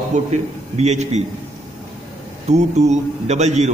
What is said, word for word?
passport B H P to to double zero